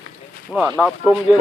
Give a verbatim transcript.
nó đau tung